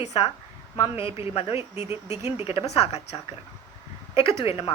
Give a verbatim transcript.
නිසා මම මේ පිළිබඳව දිගින් දිගටම සාකච්ඡා කරනවා. එකතු වෙන්න